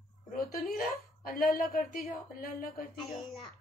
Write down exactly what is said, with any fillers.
रो तो नहीं रहा? अल्लाह अल्लाह करती जाओ, अल्लाह अल्लाह करती जाओ।